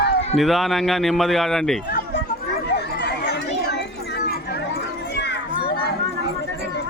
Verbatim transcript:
నిదానంగా నెమ్మదిగా ఆడండి.